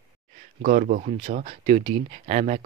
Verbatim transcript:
गर्व हुन्छ त्यो दिन आमाको